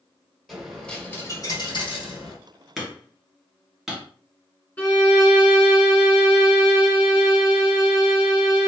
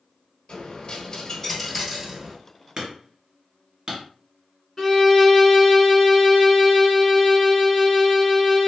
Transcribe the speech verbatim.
(no speech)